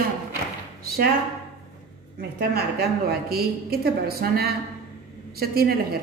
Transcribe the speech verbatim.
Ya me está marcando aquí que esta persona ya tiene las